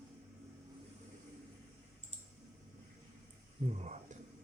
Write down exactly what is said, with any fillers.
Вот.